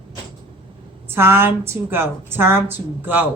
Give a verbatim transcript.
Time to go. Time to go.